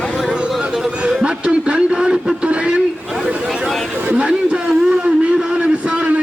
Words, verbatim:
மற்றும் கண்காணிப்பு துறையின் லஞ்ச ஊழல் மீதான விசாரணை